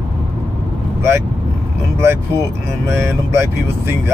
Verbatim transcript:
Black, them black poor, man, them black people think